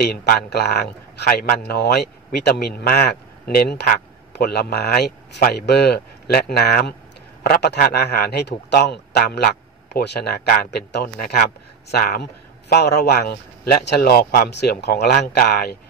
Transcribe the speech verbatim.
ตีนปานกลางไขมันน้อยวิตามินมากเน้นผักผลไม้ไฟเบอร์และน้ำรับประทานอาหารให้ถูกต้องตามหลักโภชนาการเป็นต้นนะครับ สาม. เฝ้าระวังและชะลอความเสื่อมของร่างกาย